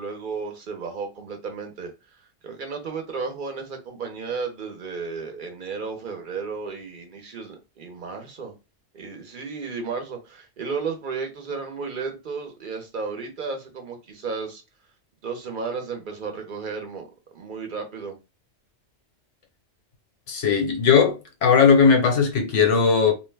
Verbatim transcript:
luego se bajó completamente. Creo que no tuve trabajo en esa compañía desde enero, febrero y inicios y marzo. Y sí, y marzo. Y luego los proyectos eran muy lentos y hasta ahorita, hace como quizás dos semanas, empezó a recoger mu- muy rápido. Sí, yo ahora lo que me pasa es que quiero